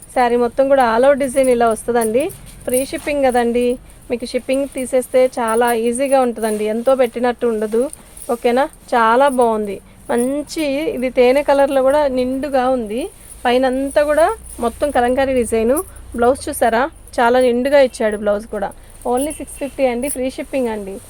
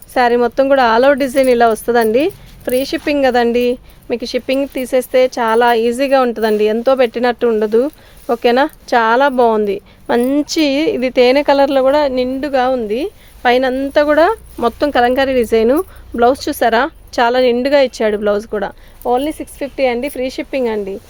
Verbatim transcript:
శారీ మొత్తం కూడా all over design ఇలా వస్తుందండి. ఫ్రీ షిప్పింగ్ కదండి, మీకు షిప్పింగ్ తీసేస్తే చాలా ఈజీగా ఉంటుందండి, ఎంతో పెట్టినట్టు ఉండదు. ఓకేనా, చాలా బాగుంది. మంచి ఇది తేనె కలర్లో కూడా నిండుగా ఉంది. పైన అంతా కూడా మొత్తం కలంకారీ డిజైను. బ్లౌజ్ చూసారా, చాలా నిండుగా ఇచ్చాడు బ్లౌజ్ కూడా. ఓన్లీ సిక్స్ ఫిఫ్టీ అండి, ఫ్రీ షిప్పింగ్ అండి.